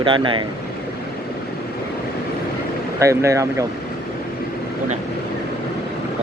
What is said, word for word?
ด้านในเต็มเลยนะผู้ชมดูนะ